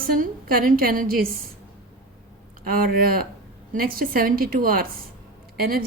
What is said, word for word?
current energies or uh, next seventy-two hours energy